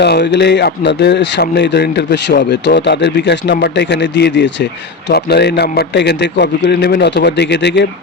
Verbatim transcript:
হয়ে গেলেই আপনাদের সামনে এই ধরনের ইন্টারফেস শো হবে। তো তাদের বিকাশ নাম্বারটা এখানে দিয়ে দিয়েছে, তো আপনারা এই নাম্বারটা এখান থেকে কপি করে নেবেন অথবা দেখে দেখে